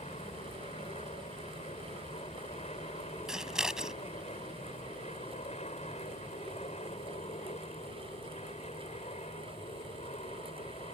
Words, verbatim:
(no speech)